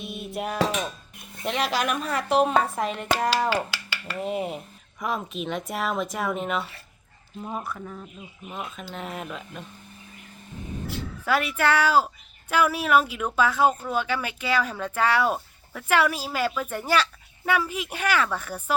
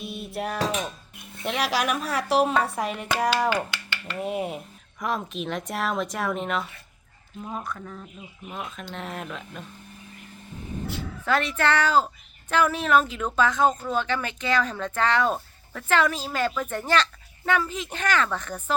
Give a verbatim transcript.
เจ้าเสร็จแล้วก็เอาน้ำห่าต้มมาใส่เลยเจ้านี่พร้อมกินแล้วเจ้ามาเจ้านี่เนาะเหมาะขนาดลูกเหมาะขนาดด้วยเนาะสวัสดีเจ้าเจ้านี่ลองกินดูปลาเข้าครัวกันแม่แก้วแฮมละเจ้าพระเจ้านี่แม่เปิดจะเนี่ยน้ำพริกห้าบะเขือส้ม